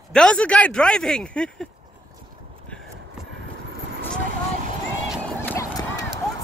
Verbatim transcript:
There was a guy driving.